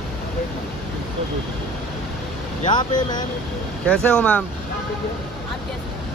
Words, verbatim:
यहाँ पे मैम कैसे हो मैम?